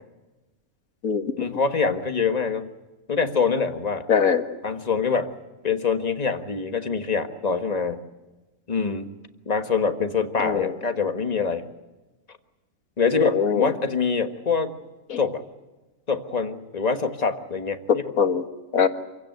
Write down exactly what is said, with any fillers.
อืมอืมเพราะว่าขยะมันก็เยอะมากเนาะตั้งแต่โซนนั่นแหละผมว่าใช่บางโซนก็แบบเป็นโซนทิ้งขยะพอดีก็จะมีขยะลอยขึ้นมาอืมบางโซนแบบเป็นโซนป่าอืเนี่ยก็มอาจจะแบบไม่มีอะไรหรืออาจอืจะแบบผมว่าอาจมจะมีแบบพวกศพอะศพคนหรือว่าศพสัตว์อะไรเงี้ยที่ทุกคนอ่ะ